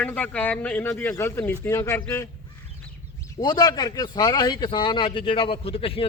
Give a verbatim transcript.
ਦਾ ਕਾਰਨ ਇਹਨਾਂ ਦੀਆਂ ਗਲਤ ਨੀਤੀਆਂ ਕਰਕੇ ਉਹਦਾ ਕਰਕੇ ਸਾਰਾ ਹੀ ਕਿਸਾਨ ਅੱਜ ਜਿਹੜਾ ਵਾ ਖੁਦਕਸ਼ੀਆਂ